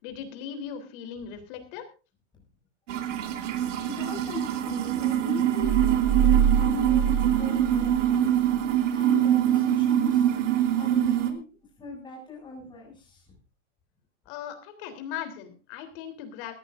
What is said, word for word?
Did it leave you feeling reflective? Online for better or worse. Uh, I can imagine. I tend to gravitate